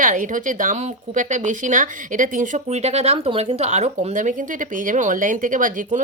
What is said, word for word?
আর এটা হচ্ছে দাম খুব একটা বেশি না, এটা তিনশো কুড়ি টাকা দাম। তোমরা কিন্তু আরও কম দামে কিন্তু এটা পেয়ে যাবে অনলাইন থেকে বা যে কোনো